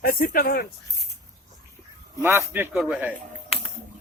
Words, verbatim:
এই ছিপটা ধরেন, মাছ নেট করবো। হ্যাঁ